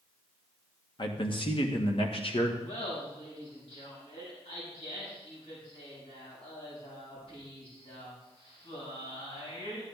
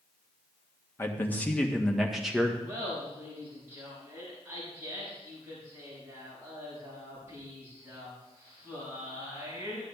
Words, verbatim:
I'd been seated in the next chair. Well, ladies and gentlemen, I guess you could say that was a piece of fun.